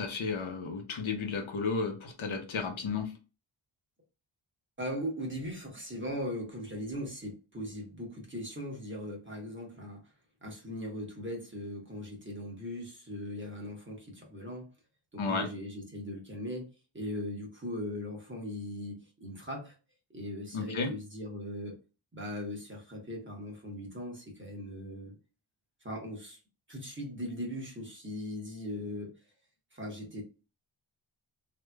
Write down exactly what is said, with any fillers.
tu as fait, heu, au tout début de la colo, heu, pour t'adapter rapidement? Ah, au au début, forcément, heu, comme je l'avais dit, on s'est posé beaucoup de questions. Je veux dire, heu, par exemple, un un souvenir, heu, tout bête, heu, quand j'étais dans le bus, heu, il y avait un enfant qui est turbulent. Donc moi, Ouais. j'ai j'essaye de le calmer et heu, du coup, heu, l'enfant, il il me frappe et heu, c'est vrai que OK. se dire, heu, bah, heu, se faire frapper par un enfant de huit ans, c'est quand même, heu, enfin, on s tout de suite, dès le début, je me suis dit, heu, enfin, j'étais